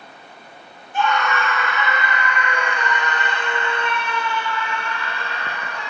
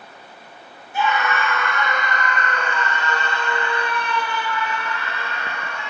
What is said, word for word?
(no speech)